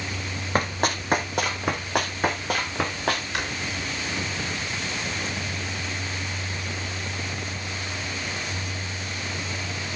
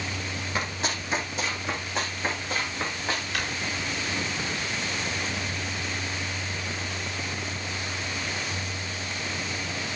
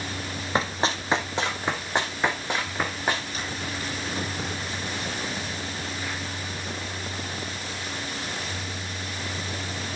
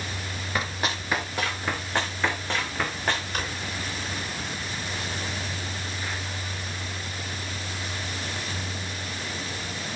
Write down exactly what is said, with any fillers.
(no speech)